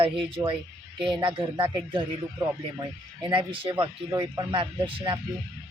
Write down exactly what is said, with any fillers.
દહેજ હોય કે એના ઘરના કંઈક ઘરેલું પ્રોબ્લેમ હોય એના વિશે વકીલોએ પણ માર્ગદર્શન આપ્યું.